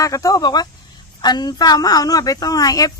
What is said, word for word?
ก็โทรบอกว่าอันฟ้ามาเอานวดไปต้องให้เอฟ